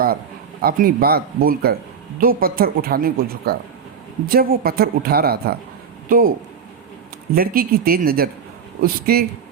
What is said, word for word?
अपनी बात बोलकर दो पत्थर उठाने को झुका। जब वो पत्थर उठा रहा था तो लड़की की तेज नज़र उसके